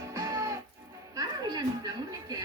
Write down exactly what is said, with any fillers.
Para mı canım?